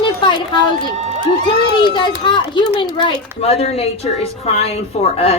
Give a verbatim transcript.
Unified housing, utilities as ho human rights. Mother Nature is crying for us.